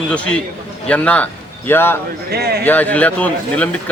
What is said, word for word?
जोशी यांना या या जिल्ह्यातून निलंबित